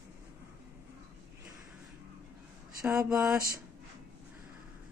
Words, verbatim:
शाबाश।